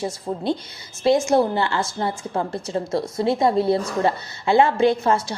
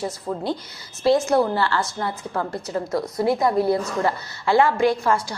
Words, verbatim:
food ని space లో ఉన్న ఆస్ట్రోనాట్స్ కి పంపించడంతో సునీత విలియమ్స్ కూడా అలా బ్రేక్ఫాస్ట్